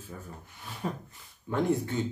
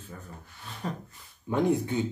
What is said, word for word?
Money is good.